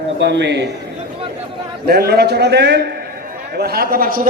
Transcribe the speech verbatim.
দেন নড়াচড়া দেন, এবার হাত আবার সোজা